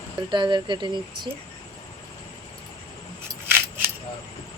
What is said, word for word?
তেলটা এবার কেটে নিচ্ছি।